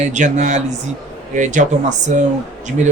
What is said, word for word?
de análise, de automação, de melhoria.